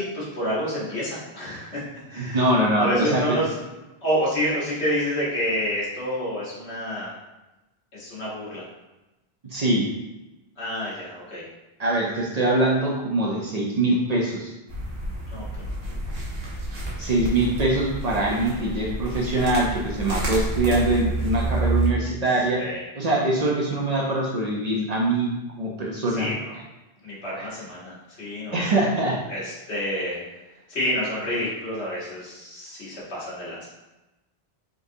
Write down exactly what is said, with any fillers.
pues por algo se empieza. No, no, A no, o veces sea, no pe nos o o sí o sí te dices de que esto es una es una burla. sí, Ah, ya, okey. a ver, te estoy hablando como de seis mil pesos. Okey. Seis mil pesos para alguien que ya es profesional, que pues se mató estudiando en una carrera universitaria. Sí. O sea, eso, eso no me da para sobrevivir a mí como Sí, persona. no, ni para una semana. Sí, no, este, sí, no, son ridículos a veces, sí se pasan de lanza.